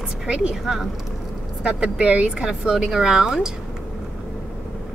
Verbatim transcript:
It's pretty, huh? It's got the berries kind of floating around.